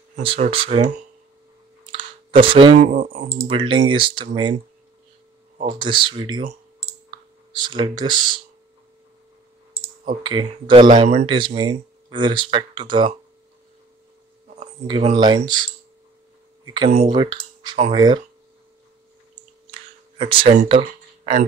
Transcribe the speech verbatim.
insert frame. The frame building is the main of this video. Select this. Okay, the alignment is main with respect to the given lines. You can move it from here at center and